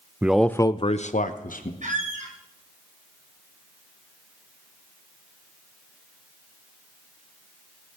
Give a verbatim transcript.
We all felt very slack this morning.